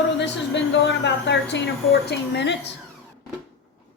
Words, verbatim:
This has been going about thirteen or fourteen minutes.